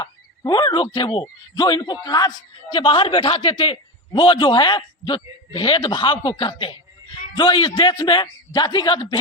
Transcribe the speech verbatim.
कौन लोग थे वो जो इनको क्लास के बाहर बैठाते थे? वो जो है जो भेदभाव को करते हैं, जो इस देश में जातिगत